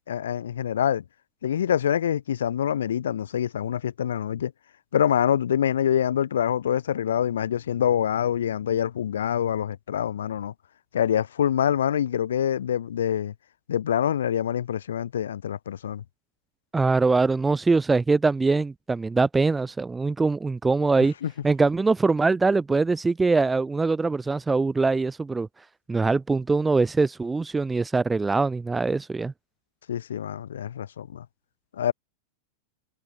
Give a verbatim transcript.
a- en general. Hay situaciones que quizás no lo ameritan, no sé, quizás una fiesta en la noche, pero mano, tú te imaginas yo llegando al trabajo todo desarreglado y más yo siendo abogado, llegando allá al juzgado, a los estrados, mano, no. Quedaría full mal, mano, y creo que de, de, de plano generaría mala impresión ante, ante las personas. Aro, aro, no, sí, o sea, es que también, también da pena, o sea, uno incó- incómodo ahí. En cambio, uno formal, dale, puedes decir que a una que otra persona se va a burlar y eso, pero no es al punto de uno verse sucio, ni desarreglado, ni nada de eso, ya. Sí, sí, mano, tienes razón, mano.